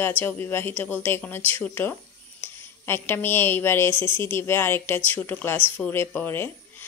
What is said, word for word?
আছে, অবিবাহিত বলতে এখনো ছোট। একটা মেয়ে এইবার এসএসসি দিবে আর একটা ছোট ক্লাস ফোরে পড়ে।